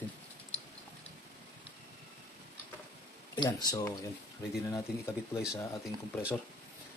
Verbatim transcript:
Ayan, so yan, ready na natin ikabit guys sa ating compressor.